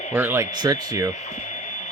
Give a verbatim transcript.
where it like tricks you.